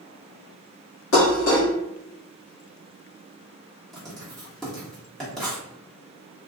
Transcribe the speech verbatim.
(no speech)